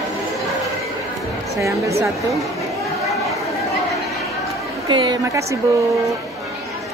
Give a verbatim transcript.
Saya ambil satu. Oke, makasih Bu.